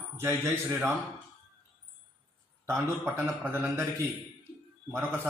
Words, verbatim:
జై జై శ్రీరామ్. తాండూర్ పట్టణ ప్రజలందరికీ మరొకసారి